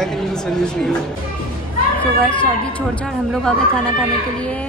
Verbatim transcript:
तो बस शादी छोड़ छाड़ हम लोग आ गए खाना खाने के लिए।